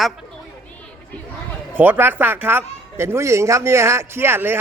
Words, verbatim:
ครับโค้ชรักศักดิ์ครับเป็นผู้หญิงครับนี่ฮะเครียดเลย